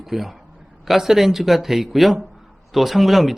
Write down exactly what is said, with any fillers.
있고요. 가스레인지가 돼 있고요. 또 상부장 밑에